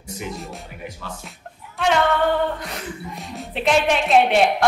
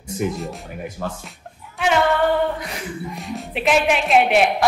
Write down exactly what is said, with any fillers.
メッセージをお願いします。ハロー世界大会で